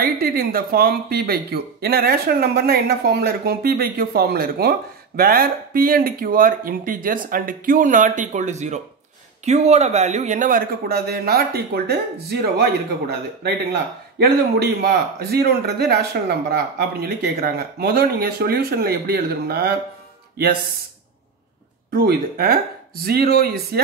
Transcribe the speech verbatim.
write it in the form P by Q. In a rational number na enna form la irukum? P by Q form la irukum, where P and Q are integers and Q not equal to zero. Q oda value என்னவா இருக்க கூடாது? not equal to zero வா இருக்க கூடாது. ரைட்டுங்களா? எழுத முடியுமா? zero ன்றது rational number ஆ அப்படினு சொல்லி கேக்குறாங்க. முதல்ல நீங்க சொல்யூஷன்ல எப்படி எழுதணும்னா, yes true இது. zero is a